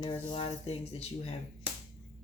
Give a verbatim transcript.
There's a lot of things that you have